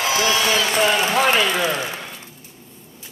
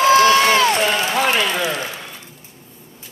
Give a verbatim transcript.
Justin Van Hardinger.